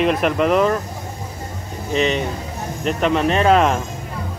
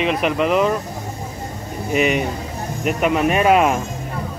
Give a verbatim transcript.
El Salvador, eh, de esta manera